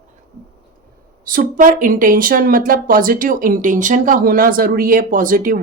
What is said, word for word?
super intention मतलब positive intention का होना जरूरी है, पॉजिटिव